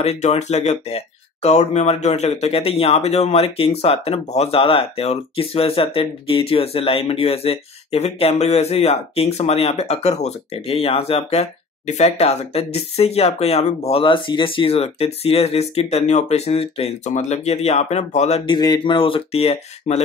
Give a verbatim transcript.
हमारे जॉइंट्स लगे होते हैं, कर्व्ड में हमारे जॉइंट्स लगे होते हैं। कहते हैं यहाँ पे जो हमारे किंग्स आते हैं ना बहुत ज्यादा आते हैं, और किस वजह से आते हैं, गेज की वजह से, अलाइनमेंट की वजह से, या फिर कैमरे की वजह से किंग्स हमारे यहाँ पे अकर हो सकते हैं। ठीक है, यहाँ से आपका डिफेक्ट आ सकता है, जिससे कि आपका यहाँ पे बहुत ज्यादा सीरियस चीज हो सकती है, सीरियस रिस्क की टर्निंग ऑपरेशन ट्रेन। तो मतलब कि यहाँ पे ना बहुत ज्यादा डिरेटमेंट हो सकती है, मतलब